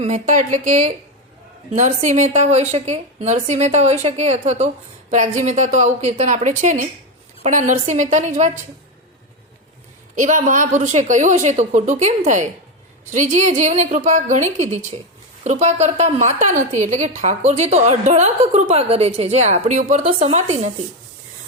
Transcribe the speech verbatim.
મહેતા એટલે કે નરસિંહ મહેતા હોઈ શકે, નરસિંહ મહેતા હોઈ શકે અથવા તો પ્રાગજી મહેતા, તો આવું કીર્તન આપણે છે નહીં, પણ આ નરસિંહ મહેતાની જ વાત છે. એવા મહાપુરુષે કહ્યું હશે તો ખોટું કેમ થાય? શ્રીજીએ જીવની કૃપા ઘણી કીધી છે, કૃપા કરતા માતા નથી. એટલે કે ઠાકોરજી તો અઢળક કૃપા કરે છે, જે આપણી ઉપર તો સમાતી નથી.